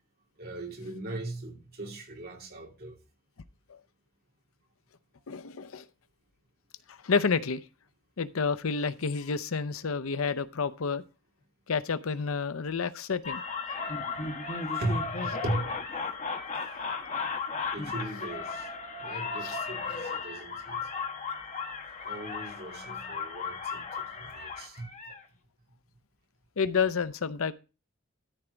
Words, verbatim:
Uh, it would be nice to just relax outdoor. Definitely. It uh, feel like ages since uh, we had a proper catch up in a relaxed setting. It really does. Life gets so busy, doesn't it? Always rushing from one thing to the next. It does, and sometimes